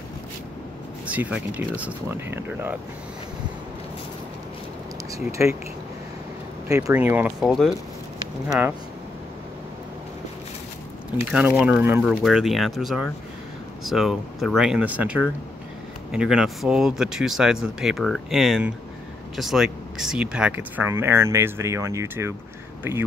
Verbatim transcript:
Let's see if I can do this with one hand or not. So you take paper and you want to fold it in half. And you kind of want to remember where the anthers are. So they're right in the center. And you're going to fold the two sides of the paper in, just like seed packets from Aaron May's video on YouTube. But you